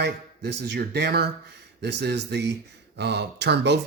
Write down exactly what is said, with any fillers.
This is your dimmer. This is the uh, turn both